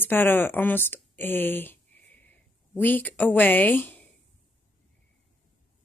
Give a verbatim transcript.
It's about a, almost a week away.